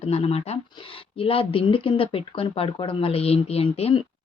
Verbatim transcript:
ఉంటుందన్నమాట. ఇలా దిండు కింద పెట్టుకొని పడుకోవడం వల్ల ఏంటి అంటే